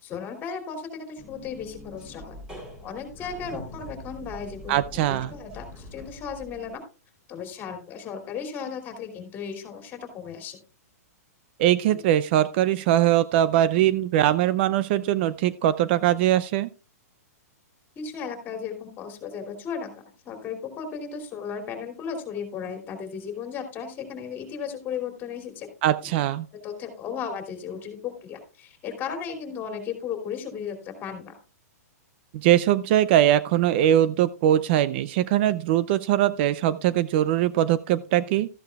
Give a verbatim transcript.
Solar panel বসাতে কিন্তু শুরুতেই বেশি খরচটা হয়। অনেক জায়গায় রক্ষণাবেক্ষণ বা এই যে প্রযুক্তির আচ্ছা। যে সহায়তা সেটা কিন্তু সহজে মেলে না। তবে সার- সরকারি সহায়তা থাকলে কিন্তু এই সমস্যাটা কমে আসে। এই ক্ষেত্রে সরকারি সহায়তা বা ঋণ গ্রামের মানুষের জন্য ঠিক কতটা কাজে আসে? কিছু এলাকায় যেরকম কক্সবাজার বা চুয়াডাঙ্গা সরকারি প্রকল্পে কিন্তু সোলার প্যানেল গুলো ছড়িয়ে পড়ায় তাদের যে জীবনযাত্রা সেখানে কিন্তু ইতিবাচক পরিবর্তন এসেছে। আচ্ছা। তথ্যের অভাব আছে যে ওটির প্রক্রিয়া, এর কারণেই কিন্তু অনেকে পুরোপুরি সুবিধাটা পান না। যেসব জায়গায় এখনো এই উদ্যোগ পৌঁছায়নি, সেখানে দ্রুত ছড়াতে সবথেকে জরুরি পদক্ষেপটা কি?